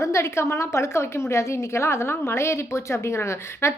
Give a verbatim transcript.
மருந்து அடிக்காமலாம் பழுக்க வைக்க முடியாது இன்றைக்கெல்லாம், அதெல்லாம் மலை ஏறி போச்சு அப்படிங்கிறாங்க. நான்